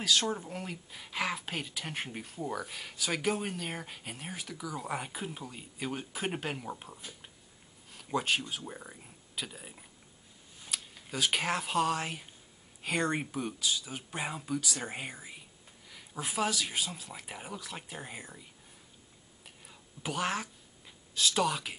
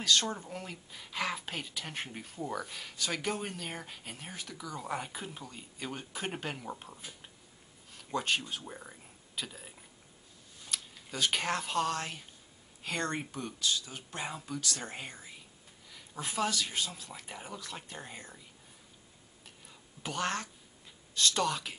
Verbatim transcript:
sort of only half paid attention before. So I go in there, and there's the girl, and I couldn't believe it. Was, couldn't have been more perfect, what she was wearing today. Those calf-high, hairy boots, those brown boots that are hairy, or fuzzy or something like that. It looks like they're hairy. Black stockings.